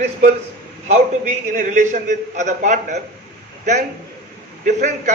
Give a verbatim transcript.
principles how to be in a relation with other partner, then different